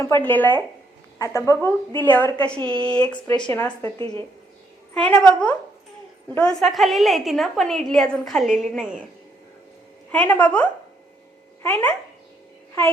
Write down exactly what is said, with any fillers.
पडलेलं आहे. आता बघू दिल्यावर कशी एक्सप्रेशन असतं तिचे, आहे ना बाबू. डोसा खाल्लेला आहे तिनं, पण इडली अजून खाल्लेली नाही आहे, है ना बाबू, है ना.